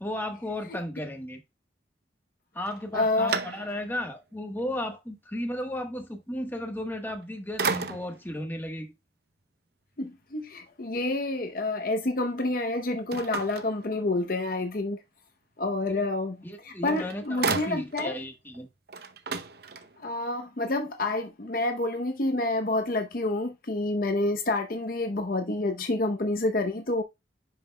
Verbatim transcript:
वो आपको और तंग करेंगे, आपके पास आ, काम पड़ा रहेगा, वो वो आपको फ्री मतलब वो आपको सुकून से अगर दो मिनट आप दिख गए तो उनको और चिढ़ होने लगेगी। ये आ, ऐसी कंपनियां हैं जिनको लाला कंपनी बोलते हैं आई थिंक। और ये, पर ये मुझे लगता है आ, मतलब आई मैं बोलूँगी कि मैं बहुत लकी हूँ कि मैंने स्टार्टिंग भी एक बहुत ही अच्छी कंपनी से करी। तो